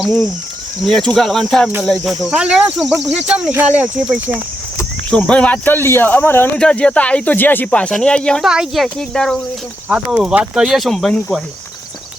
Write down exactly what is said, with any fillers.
હું મેચું ગાળવાનું થાય એમને લઈ જતો હા લે સોમભાઈ પૂછે ચમ નહીં ખાલે આવશે પૈસા સોમભાઈ વાત કરી લઈએ અમારે રનુજા જે તો આવી તો જ્યાં છે પાછા નહીં આવી ગયા તો આવી ગયા છે એક દારો હા તો વાત કરીએ સોમભાઈ કહે